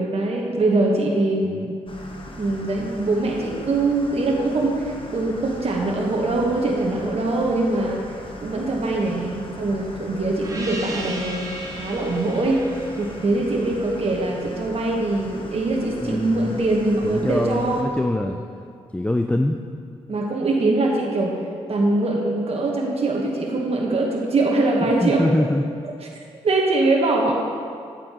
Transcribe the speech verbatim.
Đấy, bây giờ chị thì đấy, bố mẹ chị cứ ý là cũng không ừ, không trả nợ hộ đâu, không chuyện trả nợ hộ đâu, nhưng mà cũng vẫn cho vay này, xong rồi trộm vía chị cũng được bạn bè khá là ủng hộ ấy. Thế nên chị đi có kể là chị cho vay thì ý là chị chị mượn tiền thì mọi người đều cho. Nói chung là chị có uy tín. Mà cũng uy tín là chị kiểu toàn mượn cỡ trăm triệu chứ chị không mượn cỡ chục triệu hay là vài triệu. Nên chị mới bảo